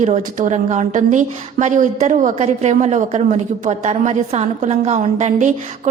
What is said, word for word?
ఈరోజు దూరంగా ఉంటుంది. మరియు ఇద్దరు ఒకరి ప్రేమలో ఒకరు మునిగిపోతారు. మరియు సానుకూలంగా ఉండండి.